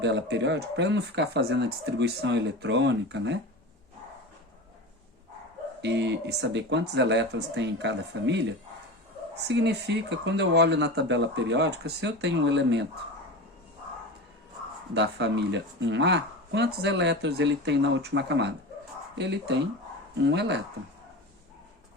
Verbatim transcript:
tabela periódica para eu não ficar fazendo a distribuição eletrônica, né? E, e saber quantos elétrons tem em cada família, significa, quando eu olho na tabela periódica, se eu tenho um elemento da família um A, quantos elétrons ele tem na última camada? Ele tem um elétron.